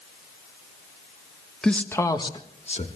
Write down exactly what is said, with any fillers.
This task set